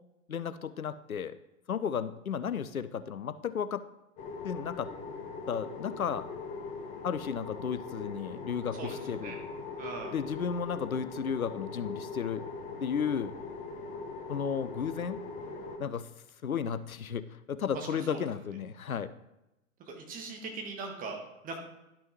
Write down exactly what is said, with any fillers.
連絡取ってなくて、その子が今何をしているかっていうのも全く分かってなかった中、ある日なんかドイツに留学そうでしてる。すよね。うで、ん。自分もなんかドイツ留学の準備してるっていう、その偶然、なんかすごいなっていう、ただそれだ確かにそうけなんですよね。ですよね。はい。なんか一時的になんか、な